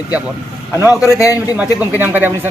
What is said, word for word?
Ano ang authority yan, macam kum kenyam kada